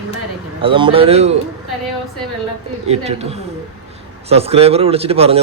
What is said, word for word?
അത് നമ്മുടെ ഒരു ഇട്ടിട്ട് സബ്സ്ക്രൈബർ വിളിച്ചിട്ട് പറഞ്ഞു